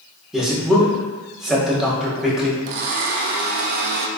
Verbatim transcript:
Yes, it would, said the doctor quickly.